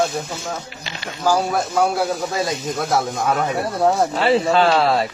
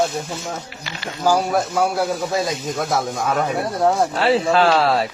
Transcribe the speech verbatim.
মাউন মাউন কাকার কথাই লাগছে, ডালে না আরো